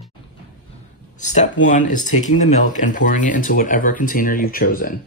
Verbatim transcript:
Step one is taking the milk and pouring it into whatever container you've chosen.